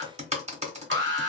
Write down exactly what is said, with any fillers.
(no speech)